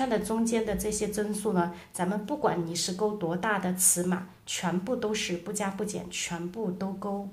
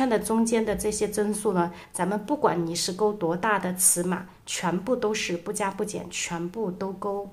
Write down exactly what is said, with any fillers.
看的中间的这些针数呢，咱们不管你是钩多大的尺码，全部都是不加不减，全部都钩。